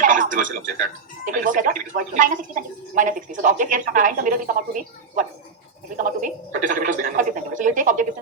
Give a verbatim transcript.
How much is the virtual object at? It will work as a virtual. Minus sixty centimeters. Minus sixty. So the object here behind the mirror will come out to be what? It will come out to be thirty centimeters behind. thirty centimeters. So you take object distance.